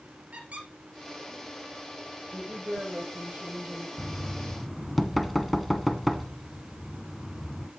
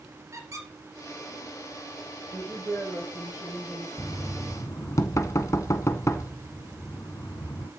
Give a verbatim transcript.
Maybe they're not mentioning anything.